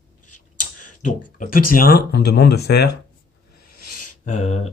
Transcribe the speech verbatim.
Donc, petit un, on me demande de faire euh,